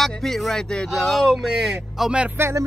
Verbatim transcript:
Cockpit right there, dog. Oh, man. Oh, matter of fact, let me